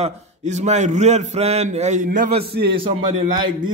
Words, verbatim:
is my real friend. I never see somebody like this.